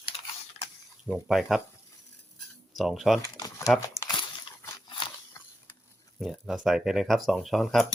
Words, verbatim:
ลงไปครับสองช้อนครับเนี่ยเราใส่ไปเลยครับสองช้อนครับ